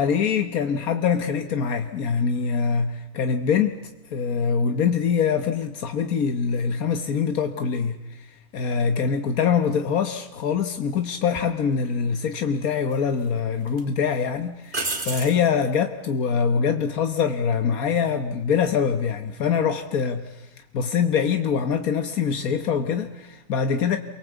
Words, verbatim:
عليه كان حد انا اتخانقت معاه يعني آه، كانت بنت آه، والبنت دي هي فضلت صاحبتي ال- الخمس سنين بتوع الكليه. آه، كان كنت انا ما بطيقهاش خالص، وما كنتش طايق حد من السكشن بتاعي ولا ال- الجروب بتاعي يعني. فهي جت و- وجت بتهزر معايا بلا سبب يعني، فانا رحت بصيت بعيد وعملت نفسي مش شايفها وكده. بعد كده